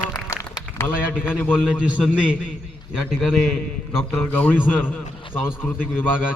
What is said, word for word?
मला या ठिकाणी बोलण्याची संधी या ठिकाणी डॉक्टर गवळी सर सांस्कृतिक विभागाचे